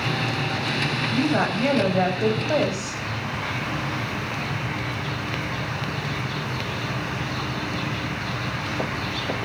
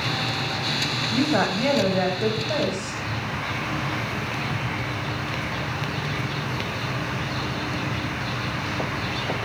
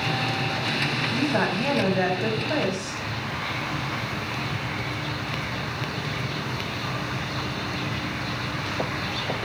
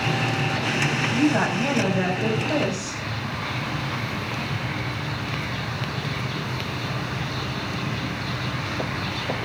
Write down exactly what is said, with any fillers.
You got yellowed at a good place.